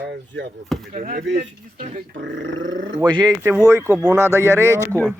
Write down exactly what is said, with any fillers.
З яблуками. Уважайте Войко, бо треба яречку.